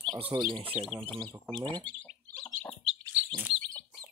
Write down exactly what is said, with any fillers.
as rolinhas chegando também para comer.